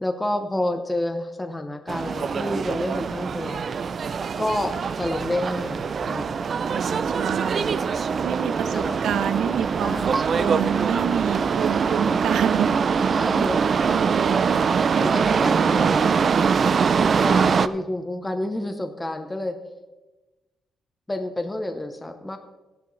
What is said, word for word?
แล้วก็พอเจอสถานการณ์อะไรที่จะเล่นเป็นทั้งเพลงก็จะร้องได้ง่ายไม่มีประสบการณ์ไม่มีความรู้ไม่มีภูมิคุ้มกันไม่มีภูมิคุ้มกันไม่มีประสบการณ์ก็เลยเป็นไปโทษอย่างอื่นซะมาก